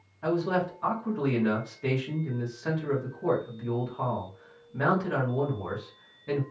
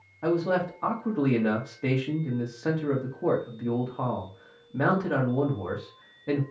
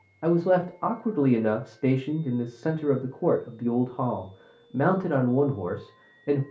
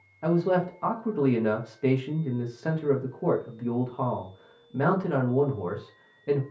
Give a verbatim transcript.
I was left awkwardly enough stationed in the centre of the court of the old hall, mounted on one horse, and